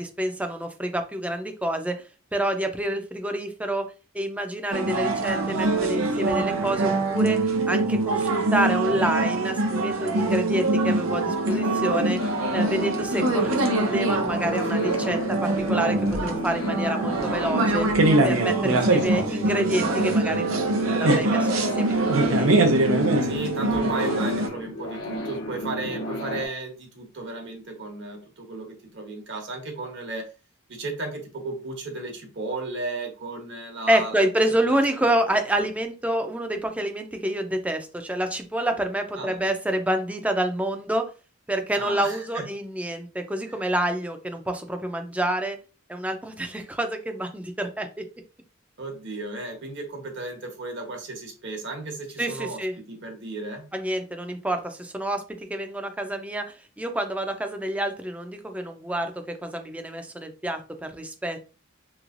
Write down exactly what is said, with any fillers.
dispensa non offriva più grandi cose, però di aprire il frigorifero e immaginare delle ricette, mettere insieme delle cose, oppure anche consultare online scrivendo gli ingredienti che avevo a disposizione, ehm, vedendo se corrispondevano magari a una ricetta particolare che potevo fare in maniera molto veloce Che per linea? mettere Della insieme serie? ingredienti che magari non non avrei messo insieme in un Minchia, la mia serie veramente. Sì, tanto ormai online trovi un po' di tutto, puoi fare, puoi fare di tutto veramente con eh, tutto quello che ti trovi in casa, anche con le ricette anche tipo con bucce delle cipolle, con Ecco, la... hai preso l'unico a alimento uno dei pochi alimenti che io detesto, cioè la cipolla per me Ah, potrebbe essere bandita dal mondo perché non la uso ah. in niente, così come l'aglio che non posso proprio mangiare, è un'altra delle cose che bandirei. Oddio, eh, quindi è completamente fuori da qualsiasi spesa, anche se ci Sì, sì, sono sì. ospiti per dire. Fa niente, non importa, se sono ospiti che vengono a casa mia, io quando vado a casa degli altri non dico che non guardo che cosa mi viene messo nel piatto per rispetto